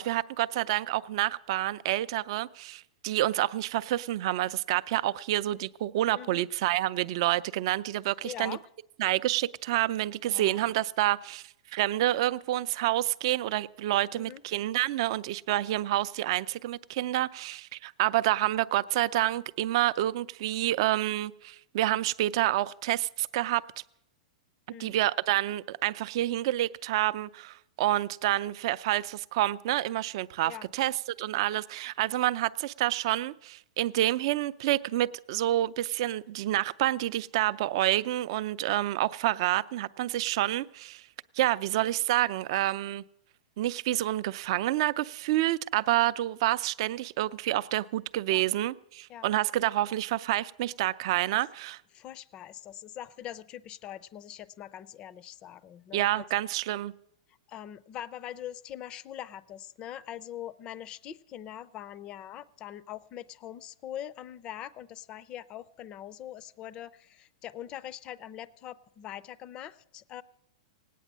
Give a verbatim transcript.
Wir hatten Gott sei Dank auch Nachbarn, ältere, die uns auch nicht verpfiffen haben. Also es gab ja auch hier so die Mhm. Corona-Polizei, haben wir die Leute genannt, die da wirklich dann die Ja, Polizei geschickt haben, wenn die gesehen haben, ja. dass da Fremde irgendwo ins Haus gehen oder Leute mit Mhm. Kindern, ne? Und ich war hier im Haus die Einzige mit Kindern. Aber da haben wir Gott sei Dank immer irgendwie, ähm, wir haben später auch Tests gehabt, die Mhm. wir dann einfach hier hingelegt haben und dann, falls es kommt, ne, immer schön brav Ja. getestet und alles. Also man hat sich da schon in dem Hinblick mit so bisschen die Nachbarn, die dich da beäugen und ähm, auch verraten, hat man sich schon, ja, wie soll ich sagen, ähm, nicht wie so ein Gefangener gefühlt, aber du warst ständig irgendwie auf der Hut Ja. gewesen Ja. und hast gedacht, hoffentlich verpfeift mich da keiner. Furchtbar ist das. Das ist auch wieder so typisch deutsch, muss ich jetzt mal ganz ehrlich sagen. Ne? Ja, Also, ganz schlimm. ähm, war aber, weil du das Thema Schule hattest, ne? Also meine Stiefkinder waren ja dann auch mit Homeschool am Werk und das war hier auch genauso. Es wurde der Unterricht halt am Laptop weitergemacht.